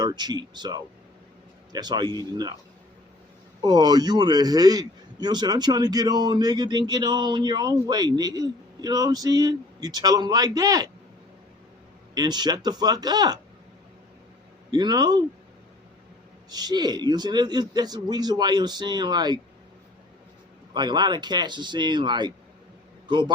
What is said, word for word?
dirt cheap. So that's all you need to know. Oh, you want to hate? You know what I'm saying? I'm trying to get on, nigga. Then get on your own way, nigga. You know what I'm saying? You tell them like that. And shut the fuck up. You know? Shit. You know what I'm saying? That's the reason why you're saying, like, like a lot of cats are saying, like, go buy